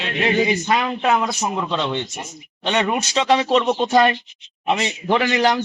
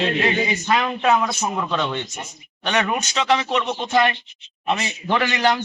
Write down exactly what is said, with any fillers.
এই সাউন্ডটা আমরা সংগ্রহ করা হয়েছে। তাহলে রুট স্টক আমি করব কোথায়? আমি ধরে নিলাম